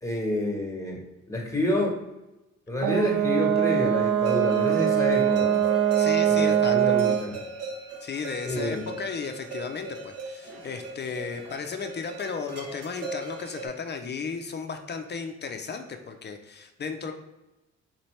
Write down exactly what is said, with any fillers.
Eh, la escribió, en realidad la escribió previa a la dictadura, pero es de esa época. Sí, sí, exacto. Sí, de esa eh, época y efectivamente, pues. Este, parece mentira, pero los temas internos que se tratan allí son bastante interesantes porque dentro,